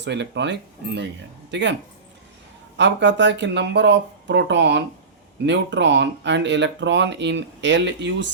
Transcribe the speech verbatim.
तो इलेक्ट्रॉनिक नहीं है। ठीक है, अब कहता है कि number of proton, neutron and electron in L U